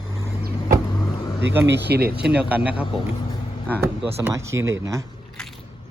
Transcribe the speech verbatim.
นี่ก็มีคีย์เลสเช่นเดียวกันนะครับผมอ่าตัวสมาร์ทคีย์เลสนะ